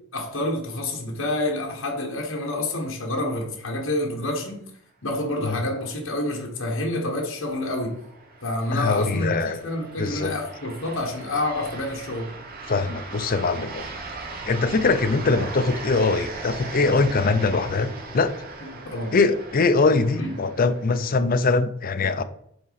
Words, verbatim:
اختار التخصص بتاعي لحد الاخر، وانا اصلا مش هجرب غير في حاجات زي الانترودكشن. باخد برضه حاجات بسيطه قوي مش بتفهمني طبيعه الشغل قوي. فانا هقول اصلا لك فعلا محتاج ان انا اخد بالظبط. كورسات عشان اعرف طبيعه الشغل. فاهمك. بص يا معلم، انت فكرك ان انت لما بتاخد اي اي تاخد اي اي كمان ده لوحدها؟ لا. اه. اي اي اي دي معتمد مثلا مثلا يعني